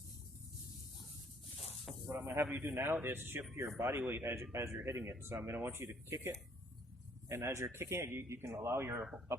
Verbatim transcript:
What I'm going to have you do now is shift your body weight as, as you're hitting it. So I'm going to want you to kick it, and as you're kicking it, you, you can allow your upper